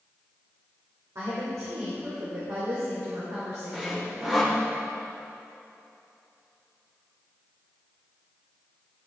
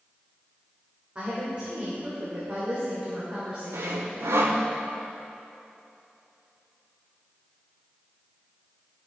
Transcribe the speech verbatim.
I have obtained proof of it by listening to her conversation with the client.